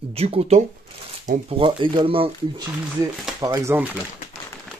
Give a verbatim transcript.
du coton. On pourra également utiliser par exemple